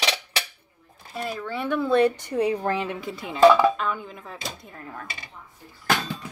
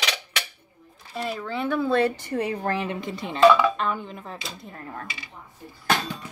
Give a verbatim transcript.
and a random lid to a random container. I don't even know if I have a container anymore.